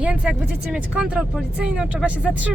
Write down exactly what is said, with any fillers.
Więc jak będziecie mieć kontrolę policyjną, trzeba się zatrzymać.